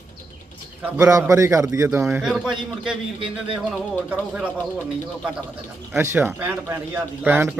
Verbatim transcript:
ਬਰਾਬਰ ਹੀ ਕਰ ਦਈਏ ਦੋਵੇਂ ਫਿਰ ਭਾਜੀ ਮੁੜ ਕੇ ਵੀਰ ਕਹਿੰਦੇ ਦੇ ਹੁਣ ਹੋਰ ਕਰੋ ਫਿਰ ਆਪਾਂ ਹੋਰ ਨਹੀਂ ਉਹ ਘਾਟਾ ਪਤਾ ਚੱਲਦਾ ਅੱਛਾ ਪੈਂਹਠ ਪੈਂਹਠ ਹਜ਼ਾਰ ਦੀ ਪੈਂਹਠ